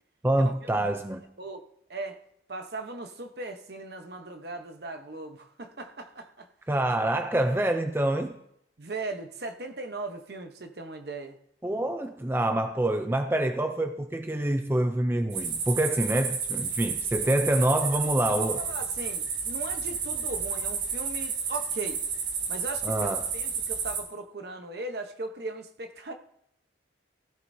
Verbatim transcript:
É porque eu lembro, Fantasma. ou é, passava no Supercine nas madrugadas da Globo. Caraca, velho, então, hein? Velho, de setenta e nove o filme, pra você ter uma ideia. Pô, não, mas pô, mas peraí, qual foi, por que que ele foi um filme ruim? Porque assim, né? Enfim, setenta e nove, vamos lá. Vou O, falar assim, não é de tudo ruim, é um filme ok. Mas eu acho que pelo ah, tempo que eu tava procurando ele, acho que eu criei uma expectativa